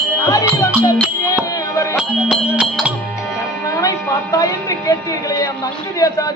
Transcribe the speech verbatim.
பார்த்தாய் என்று கேட்டீர்களே, அந்த அங்கு தேச